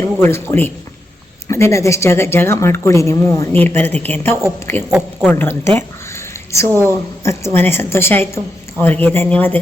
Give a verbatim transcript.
ತೆರವುಗೊಳಿಸ್ಕೊಡಿ, ಅದನ್ನು ಅದಷ್ಟು ಜಾಗ ಜಾಗ ಮಾಡ್ಕೊಡಿ ನೀವು ನೀರು ಬರೋದಕ್ಕೆ ಅಂತ ಒಪ್ಪಿಗೆ ಒಪ್ಕೊಂಡ್ರಂತೆ. ಸೊ ಅದು ತುಂಬಾ ಸಂತೋಷ ಆಯಿತು. ಅವ್ರಿಗೆ ಧನ್ಯವಾದ.